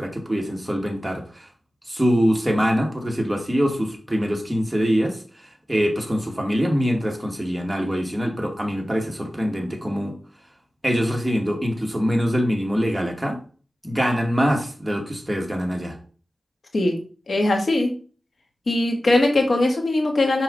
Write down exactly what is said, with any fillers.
para que pudiesen solventar su semana, por decirlo así, o sus primeros quince días, eh, pues con su familia mientras conseguían algo adicional. Pero a mí me parece sorprendente cómo ellos recibiendo incluso menos del mínimo legal acá, ganan más de lo que ustedes ganan allá. Sí, es así. Y créeme que con eso mínimo que ganan